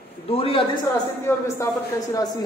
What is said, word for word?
दूरी अदिश राशि की और विस्थापन कैसी राशि है?